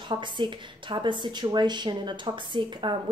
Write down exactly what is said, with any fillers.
toxic type of situation, in a toxic um,